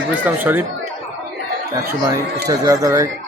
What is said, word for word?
ইসলাম শরীফ একসময় কুষ্টিয়া জেলা দ্বারা